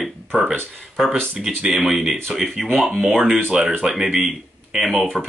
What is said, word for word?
purpose. Purpose is to get you the ammo you need. So if you want more newsletters, like maybe ammo for